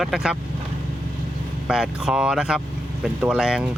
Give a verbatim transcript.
นะครับแปดคอนะครับเป็นตัวแรง